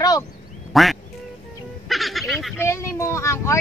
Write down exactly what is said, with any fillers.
Rog. I-spell ni mo ang